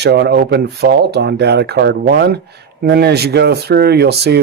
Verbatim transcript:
show an open fault on data card one, and then as you go through you'll see